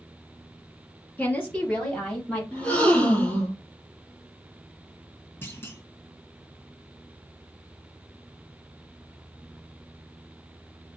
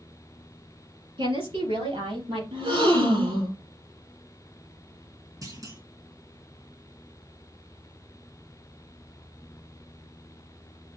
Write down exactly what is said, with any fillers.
Can this be really I? My.